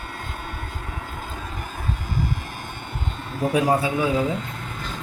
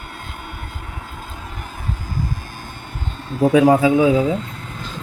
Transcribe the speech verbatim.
গোপের মাথাগুলো এভাবে